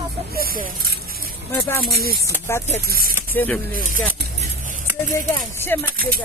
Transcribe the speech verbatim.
Moi, pas mon ici, pas tête ici. C'est mon gars. C'est des gars, c'est ma gars.